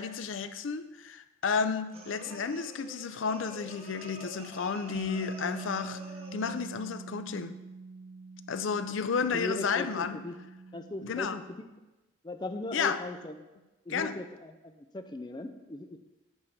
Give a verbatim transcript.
Politische Hexen. Ähm, letzten Endes gibt es diese Frauen tatsächlich wirklich. Das sind Frauen, die einfach, die machen nichts anderes als Coaching. Also die rühren da ihre Salben an. Kannst du genau. Darf ich nur ja, gerne. Ich muss jetzt einen Zettel nehmen. Ich, ich,